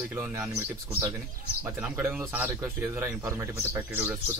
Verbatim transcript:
ಕೆಲವೊಂದು ನಾನು ನಿಮಗೆ ಟಿಪ್ಸ್ ಕೊಡ್ತಾ ಇದ್ದೀನಿ. ಮತ್ತು ನಮ್ಮ ಕಡೆ ಒಂದು ಸಣ್ಣ ರಿಕ್ವೆಸ್ಟ್ ಇದೆ ಸರ್, ಇನ್ಫಾರ್ಮೇಟಿವ್ ಮತ್ತು ಫ್ಯಾಕ್ಟ್ರಿ ವಿಡಿಯೋಸ್ಗೂ